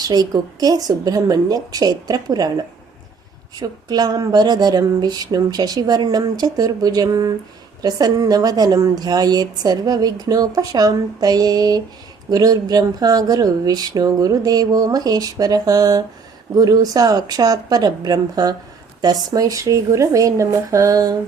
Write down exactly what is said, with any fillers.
ಶ್ರೀ ಕುಕ್ಕೆ ಸುಬ್ರಹ್ಮಣ್ಯ ಕ್ಷೇತ್ರ ಪುರಾಣ. ಶುಕ್ಲಾಂಬರಧರಂ ವಿಷ್ಣುಂ ಶಶಿವರ್ಣಂ ಚತುರ್ಭುಜಂ ಪ್ರಸನ್ನವದನಂ ಧ್ಯಾಯೇತ್ ಸರ್ವವಿಘ್ನೋಪಶಾಂತಯೇ. ಗುರುರ್ಬ್ರಹ್ಮ ಗುರುರ್ವಿಷ್ಣು ಗುರುದೇವೋ ಮಹೇಶ್ವರಃ. ಗುರು ಸಾಕ್ಷಾತ್ ಪರಬ್ರಹ್ಮ ತಸ್ಮೈ ಶ್ರೀ ಗುರವೇ ನಮಃ.